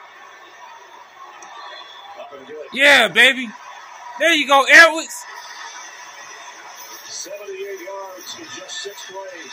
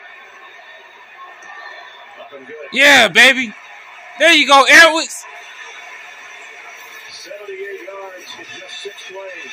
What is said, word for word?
Yeah, baby. There you go, Airwicks. seventy-eight yards in just six plays.